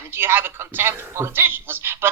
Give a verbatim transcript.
You have a contempt for politicians, but